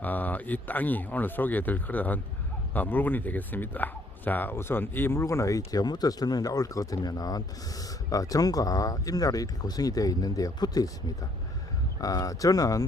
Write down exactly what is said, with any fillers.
어, 이 땅이 오늘 소개해드릴 그런 어, 물건이 되겠습니다. 자, 우선 이 물건의 제목부터 설명이 나올 것 같으면은 어, 전과 임야로 이렇게 구성이 되어 있는데요, 붙어 있습니다. 어, 저는